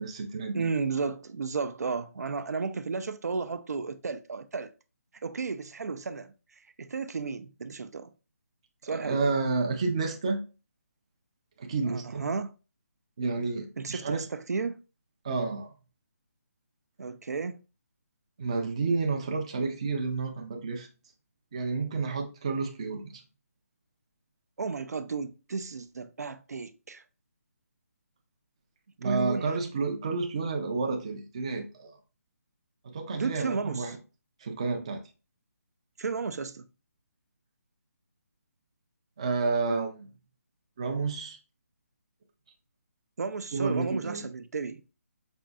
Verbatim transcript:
في الستينات دي. امم بالظبط بالظبط اه انا انا ممكن في اللي أنا شفته هو احطه الثالث اه الثالث. اوكي بس حلو سنه الثالث لمين اللي شفته؟ سؤال حلو. آه اكيد نيستا، اكيد نيستا اها يعني. انت مش شفت عارف. ناس كتير؟ اه اوكي مالديني انا ما اتفرجتش عليه كتير غير ان هو كان باك ليفت، يعني ممكن احط كارلوس بيول مثلا. Oh my god, dude, this is the bad take. ما بيول كارلوس بلو... كارلوس بيول هيبقى ورا تيري، تيري هيبقى اتوقع دود تيري فين هيبقى رقم راموس؟ واحد في القائمة بتاعتي. فين راموس يا اسطى؟ آه... راموس راموس سوري راموس ورودريجو. احسن من تيري.